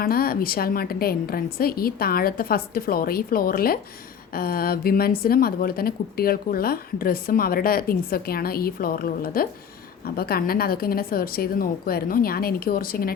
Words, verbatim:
ആണ് വിശാൽ മാർട്ടിൻ്റെ എൻട്രൻസ്. ഈ താഴത്തെ ഫസ്റ്റ് ഫ്ലോർ, ഈ ഫ്ലോറിൽ വിമൻസിനും അതുപോലെ തന്നെ കുട്ടികൾക്കുള്ള ഡ്രസ്സും അവരുടെ തിങ്സൊക്കെയാണ് ഈ ഫ്ലോറിലുള്ളത്. അപ്പോൾ കണ്ണൻ അതൊക്കെ ഇങ്ങനെ സെർച്ച് ചെയ്ത് നോക്കുമായിരുന്നു. ഞാൻ എനിക്ക് കുറച്ച് ഇങ്ങനെ